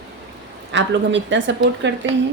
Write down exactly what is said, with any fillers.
आप लोग हमें इतना सपोर्ट करते हैं।